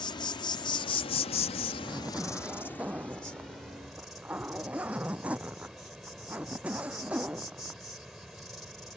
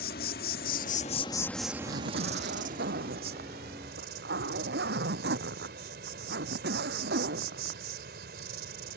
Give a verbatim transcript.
(no speech)